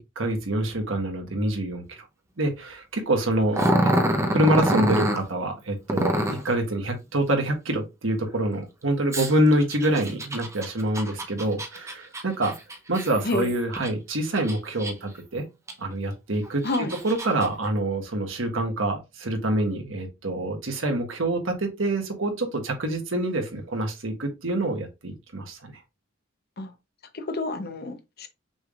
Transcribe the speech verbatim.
いっかげつよんしゅうかんなのでにじゅうよんキロ。で、結構その、フルマラソン出る方は、えっと、いっかげつにひゃくトータルひゃっキロっていうところの、ほんとにごぶんのいちぐらいになってはしまうんですけど、なんか、まずはそういう、はい、小さい目標を立てて、あの、やっていくっていうとはい。ころから、あの、その習慣化するために、えっと、小さい目標を立てて、そこをちょっと着実にですね、こなしていくっていうのをやっていきましたね。あ、先ほどあの、